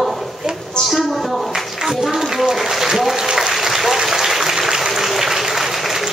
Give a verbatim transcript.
近本背番号ご